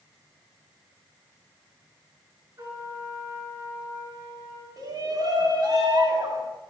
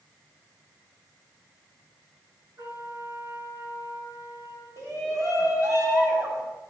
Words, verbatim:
(no speech)